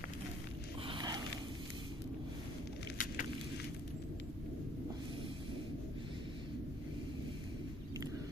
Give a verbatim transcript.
(no speech)